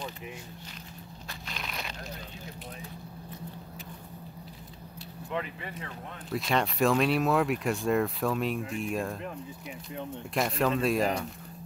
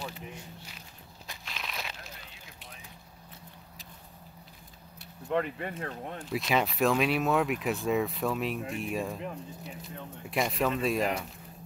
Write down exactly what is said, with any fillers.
more games. You can play. We've already been here once. We can't film anymore because they're filming the. Uh, film, you just can't film the they can't film the. Uh,